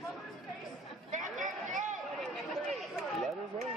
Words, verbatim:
Let her rain.